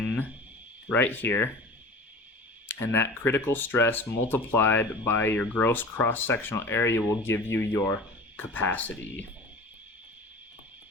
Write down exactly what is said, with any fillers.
right here, and that critical stress multiplied by your gross cross-sectional area will give you your capacity.